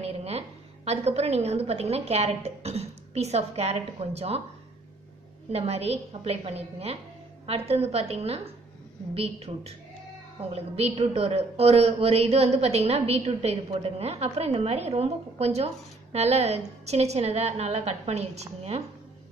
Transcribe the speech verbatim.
பண்ணிடுங்க. அதுக்கப்புறம் நீங்கள் வந்து பார்த்திங்கன்னா கேரட் பீஸ் ஆஃப் கேரட் கொஞ்சம் இந்த மாதிரி அப்ளை பண்ணிடுங்க. அடுத்து வந்து பார்த்திங்கன்னா பீட்ரூட், உங்களுக்கு பீட்ரூட் ஒரு ஒரு ஒரு இது வந்து பார்த்திங்கன்னா பீட்ரூட் இது போட்டுங்க. அப்புறம் இந்த மாதிரி ரொம்ப கொஞ்சம் நல்லா சின்ன சின்னதாக நல்லா கட் பண்ணி வச்சுக்கோங்க.